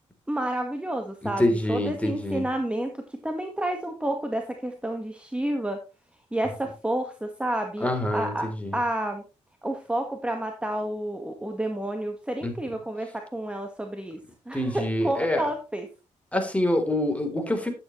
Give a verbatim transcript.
Maravilhoso, sabe? Entendi, Todo esse entendi. ensinamento que também traz um pouco dessa questão de Shiva e essa força, sabe? Aham, A, entendi. a, a- o foco para matar o, o demônio. Seria incrível Uhum, conversar com ela sobre isso. entendi. Como que É, ela fez? assim, o, o, o que eu fico